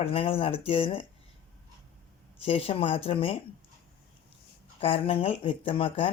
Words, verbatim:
പഠനങ്ങൾ നടത്തിയതിന് ശേഷം മാത്രമേ കാരണങ്ങൾ വ്യക്തമാക്കാൻ